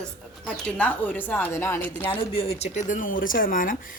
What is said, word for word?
പറ്റുന്ന ഒരു സാധനമാണ് ഇത്. ഞാൻ ഉപയോഗിച്ചിട്ട് ഇത് നൂറ് ശതമാനം